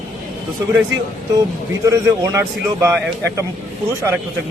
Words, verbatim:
তো ছবিটা তো ভিতরে যে ওনার ছিল বা একটা পুরুষ আর একটা